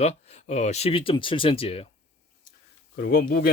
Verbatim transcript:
어, 십이 점 칠 센티미터예요. 그리고 무게